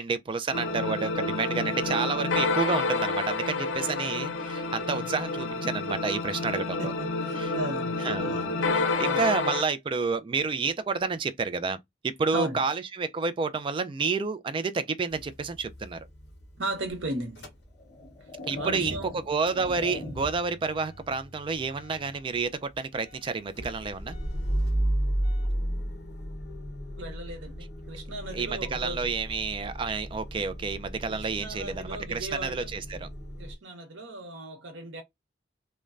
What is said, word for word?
అండి పులసనంటారు. వాటి యొక్క డిమాండ్ గానండి చాలా వరకు ఎక్కువగా ఉంటుందనమాట. అందుకని చెప్పేసని అంత ఉత్సాహం చూపించాననమాట ఈ ప్రశ్న అడగటంలో. ఆ! ఆ! ఇంకా మళ్ళా ఇప్పుడు మీరు ఈత కొడతానని చెప్పారు గదా! ఇప్పుడు అవును. కాలుష్యం ఎక్కువైపోవటం వల్ల నీరు అనేది తగ్గిపోయిందని చెప్పేసని చెప్తున్నారు. ఆ! తగ్గిపోయిందండి. ఇప్పుడు కాలుష్యం ఇంకొక గోదావరి, గోదావరి పరివాహక ప్రాంతంలో ఏమన్నా గాని మీరు ఈత కొట్టడానికి ప్రయత్నించారా ఈ మధ్య కాలంలో ఏమన్నా? వెళ్ళలేదండి. కృష్ణా ఈ నదిలో మధ్య కాలంలో ఒకరోజు ఏమి ఆహ్, ఓకే. ఓకే. ఈ మధ్య కాలంలో ఏం కృష్ణా నదిలో చేయలేదనమాట. కృష్ణా విజయవాడ నదిలో చేసారు. కృష్ణా నదిలో ఒక రెండే